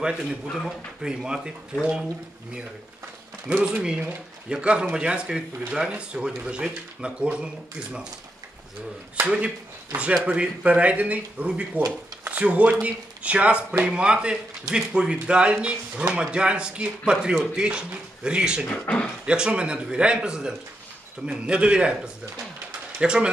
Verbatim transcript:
Давайте не будемо приймати полуміри. Ми розуміємо, яка громадянська відповідальність сьогодні лежить на кожному із нас. Сьогодні вже перейдений Рубікон. Сьогодні час приймати відповідальні громадянські патріотичні рішення. Якщо ми не довіряємо президенту, то ми не довіряємо президенту. Якщо ми